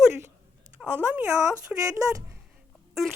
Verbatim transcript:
Kabul. Allah'ım ya, Suriyeliler ülke